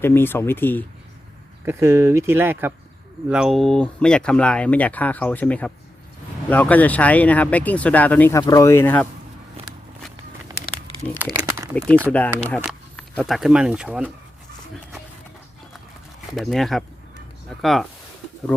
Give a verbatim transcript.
จะมีสองวิธีก็คือวิธีแรกครับเราไม่อยากทำลายไม่อยากฆ่าเขาใช่ไหมครับเราก็จะใช้นะครับเบกกิ้งโซดาตัวนี้ครับโรยนะครับนี่เบกกิ้งโซดานี่ครับเราตักขึ้นมาหนึ่งช้อนแบบนี้ครับแล้วก็